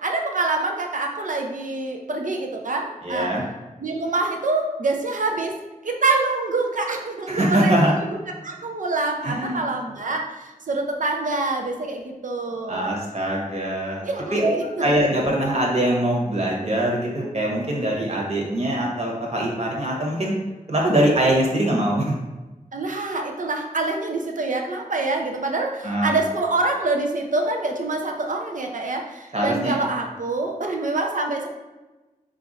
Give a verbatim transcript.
Ada pengalaman Kakak, aku lagi pergi gitu kan, nah Iya. di rumah itu gasnya habis, kita nunggu Kak, nunggu mereka nunggu kakak aku pulang atau kalau enggak suruh tetangga, biasanya kayak gitu. Astaga, Iya tapi dulu gitu. kayak nggak pernah ada yang mau belajar gitu, kayak mungkin dari adiknya atau kakak iparnya atau mungkin kenapa dari ayahnya sendiri nggak mau? Nah, itulah anehnya di situ ya, kenapa ya gitu, padahal ada Ah. sepuluh orang loh di situ kan nggak cuma satu orang ya Kak, ya, dan Seharusnya kalau aku memang sampai se